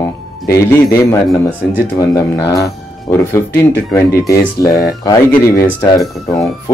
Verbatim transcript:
daily இதே மாதிரி நம்ம செஞ்சுட்டு வந்தோம்னா ஒரு ஃபிஃப்டீன் டு டுவெண்ட்டி டேஸில் காய்கறி வேஸ்ட்டாக இருக்கட்டும்,